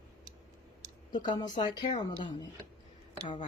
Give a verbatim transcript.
Look almost like caramel, don't it? All right.